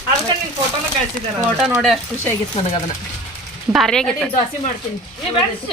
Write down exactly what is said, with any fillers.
Photo ನೋಡಿ ಅಷ್ಟು ಖುಷಿ ಆಗಿತ್ತು ನನಗೆ. ಅದನ್ನ ಭಾರಿ ಆಗೈತೆ. ದೋಸೆ ಮಾಡ್ತೀನಿ.